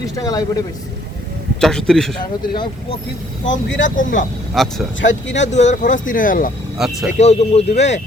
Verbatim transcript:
তিরিশ টাকা লাইভ ওয়েটে বেশি চারশো তিরিশ চারশো তিরিশ কম কিনা কম লাভ। আচ্ছা ষাট কিনা দুই হাজার খরচ তিন হাজার লাভ। আচ্ছা কেউ ওই দিবে